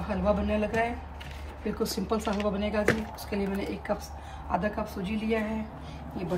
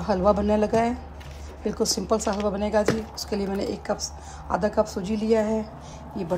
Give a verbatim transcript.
हलवा बनने लगा है, बिल्कुल सिंपल सा हलवा बनेगा जी। उसके लिए मैंने एक कप आधा कप सूजी लिया है। ये